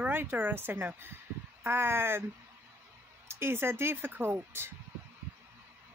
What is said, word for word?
right or a sinner, um, is a difficult